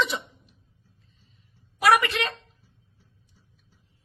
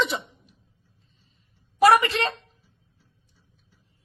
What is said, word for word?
ପଡ ପିଠିରେ